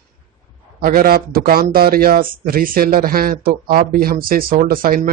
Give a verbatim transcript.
अगर आप दुकानदार या रीसेलर हैं तो आप भी हमसे सोल्ड असाइनमेंट